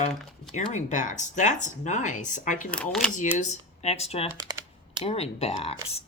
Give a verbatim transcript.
uh, earring backs. That's nice. I can always use extra earring backs.